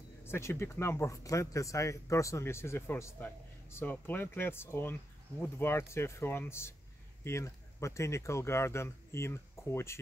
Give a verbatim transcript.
Such a big number of plantlets I personally see the first time. So plantlets on woodwardia ferns in botanical garden in Kochi.